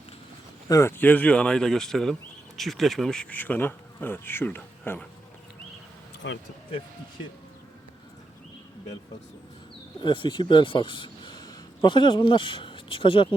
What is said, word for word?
Evet, geziyor. Anayı da gösterelim. Çiftleşmemiş küçük ana. Evet, şurada hemen. Artık F iki Belfax. F iki Belfax. Bakacağız bunlar çıkacak mı?